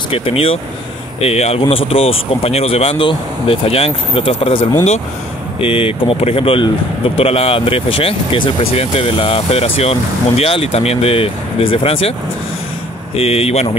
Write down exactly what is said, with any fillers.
que he tenido, eh, algunos otros compañeros de bando de Zayang, de otras partes del mundo, eh, como por ejemplo el doctor Alain André Fechet, que es el presidente de la Federación Mundial y también de, desde Francia. Eh, y bueno,